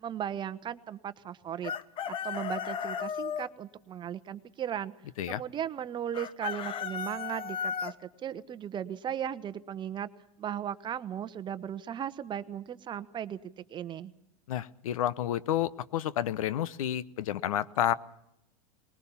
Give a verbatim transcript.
membayangkan tempat favorit, atau membaca cerita singkat untuk mengalihkan pikiran. Gitu ya. Kemudian menulis kalimat penyemangat di kertas kecil itu juga bisa ya jadi pengingat bahwa kamu sudah berusaha sebaik mungkin sampai di titik ini. Nah, di ruang tunggu itu aku suka dengerin musik, pejamkan mata,